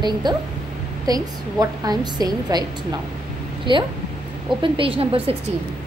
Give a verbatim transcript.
the things what I'm saying right now. Clear? Open page number sixteen.